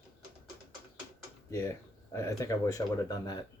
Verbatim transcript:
Yeah, I, I think I wish I would have done that